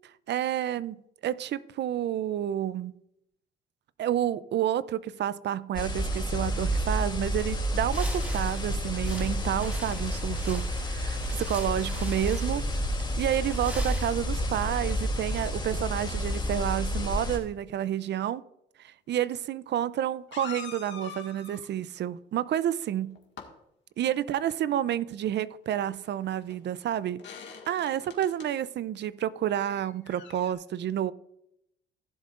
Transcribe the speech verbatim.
É, é tipo. É o, o outro que faz par com ela, que eu esqueci o ator que faz, mas ele dá uma surtada, assim, meio mental, sabe? Um surto psicológico mesmo. E aí ele volta pra casa dos pais e tem a- o personagem de Jennifer Lawrence mora ali naquela região. E eles se encontram correndo na rua, fazendo exercício. Uma coisa assim. E ele tá nesse momento de recuperação na vida, sabe? Ah, essa coisa meio assim de procurar um propósito de novo.